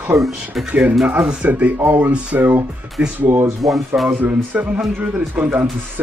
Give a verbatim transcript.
coach again. Now, as I said, they are on sale. This was one thousand seven hundred and it's gone down to